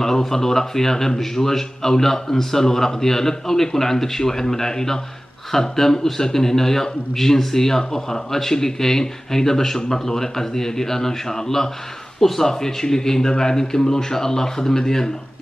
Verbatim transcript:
معروفه الاوراق فيها غير بالجواج او لا انسى الاوراق ديالك، او لا يكون عندك شي واحد من العائله خدام وساكن هنايا بجنسيه اخرى. هادشي اللي كاين. هيدا باش شبرت الوريقات ديالي انا ان شاء الله وصافي. هادشي اللي كاين دابا غادي نكملوا ان شاء الله الخدمه ديالنا.